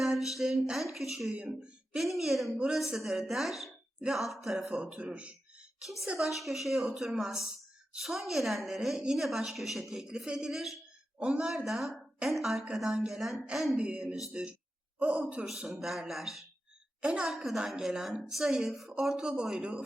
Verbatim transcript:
dervişlerin en küçüğüyüm, benim yerim burasıdır der ve alt tarafa oturur. Kimse baş köşeye oturmaz. Son gelenlere yine baş köşe teklif edilir. Onlar da en arkadan gelen en büyüğümüzdür, o otursun derler. En arkadan gelen zayıf, orta boylu,